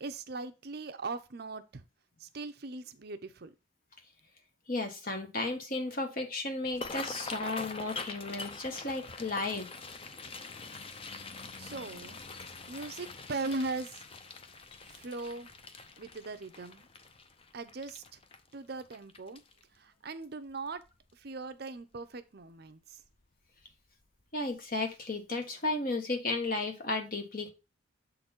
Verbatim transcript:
A slightly off note still feels beautiful. Yes, sometimes imperfection makes the song more human, just like life. So, music tells us flow with the rhythm, adjust to the tempo, and do not fear the imperfect moments. Yeah, exactly. That's why music and life are deeply